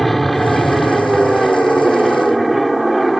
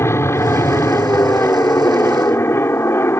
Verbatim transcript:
(no speech)